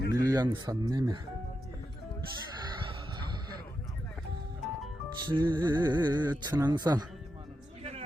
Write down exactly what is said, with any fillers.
밀양산 내면 천왕산